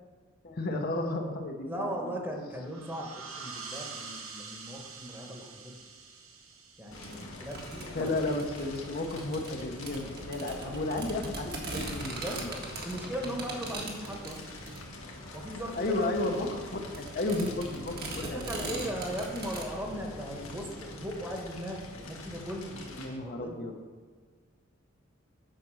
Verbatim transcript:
اه دي لا والله كان كان يوم صعب اقسم بالله، من من المواقف المرعبه اللي حصلت يعني بجد. لا لا لا، بس بس موقف مضحك كتير. لا ابو العيال بياخد عليك كتير. المشكله ان هم قالوا بعدين يتحطوا وفي ظرف. ايوه ايوه موقف مضحك. ايوه دي برضه موقف مضحك. انت ايه يا ابني، ما لو قربنا انت بص بقه قد دماغك كده كل. يا نهار ابيض.